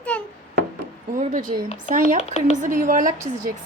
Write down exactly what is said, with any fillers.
Uğur böceğim, sen yap, kırmızı bir yuvarlak çizeceksin.